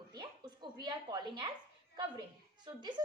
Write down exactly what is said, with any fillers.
होती है उसको we are calling as covering. So this